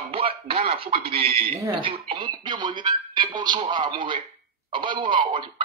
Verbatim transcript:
What Ghana for the be the money, they go so hard, move it. About